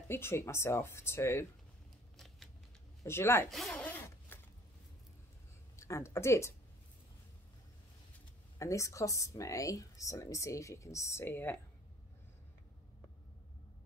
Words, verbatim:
Let me treat myself to a gelée. And I did. And this cost me, so let me see if you can see it.